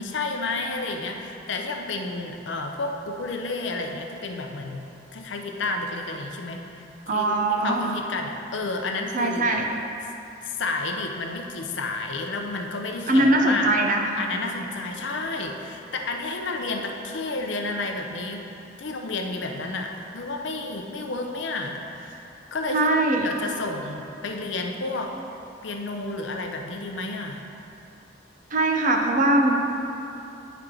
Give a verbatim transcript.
ใช่ไหมอะไรเงี้ยแต่ถ้าเป็นเอ่อพวกอูคูเลเล่อะไรเงี้ยจะเป็นแบบเหมือนคล้ายๆกีตาร์เล็กๆอะไรอย่างนี้ใช่ไหมที่ที่เขาคิดกันเอออันนั้นใช่ใช่สายดิบมันไม่กี่สายแล้วมันก็ไม่ได้อันนั้นน่าสนใจนะอันนั้นน่าสนใจใช่แต่อันนี้ให้มาเรียนตะเข้เรียนอะไรแบบนี้ที่โรงเรียนมีแบบนั้นอ่ะหรือว่าไม่ไม่เวิร์กเนี่ยก็เลยอยากจะส่งไปเรียนพวกเปียโนหรืออะไรแบบนี้ดีไหมอ่ะใช่ค่ะเพราะว่า